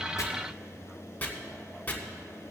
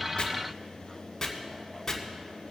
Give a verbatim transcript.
(no speech)